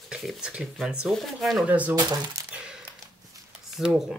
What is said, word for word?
klebt. Klebt man so rum rein oder so rum? So rum.